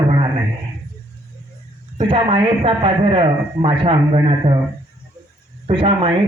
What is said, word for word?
होणार नाही. तुझ्या मायेचा पाझर माझ्या अंगणात, तुझ्या माये